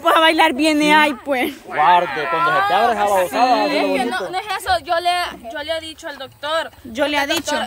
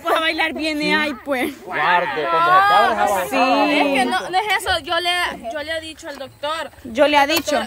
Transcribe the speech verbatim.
Vas a bailar viene ahí, pues. Guarde, cuando se te abra esa sí. Es que no, no es eso. Yo le, yo le he dicho al doctor. Yo le he dicho.